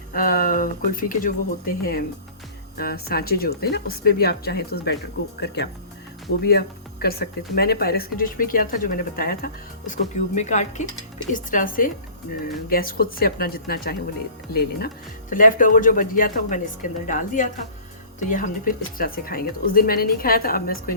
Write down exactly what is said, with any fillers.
कुल्फ़ी के जो वो होते हैं सांचे जो होते हैं ना, उस पर भी आप चाहें तो उस बैटर को करके आप वो भी आप कर सकते थे। मैंने पायरेक्स की डिश में किया था, जो मैंने बताया था, उसको क्यूब में काट के फिर इस तरह से गैस खुद से अपना जितना चाहे वो ले, ले लेना। तो लेफ़्ट ओवर जो बच गया था वो मैंने इसके अंदर डाल दिया था। तो ये हमने फिर इस तरह से खाएंगे। तो उस दिन मैंने नहीं खाया था, अब मैं इसको